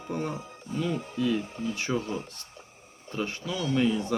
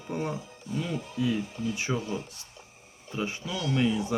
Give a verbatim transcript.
Ну і нічого страшного, ми її зараз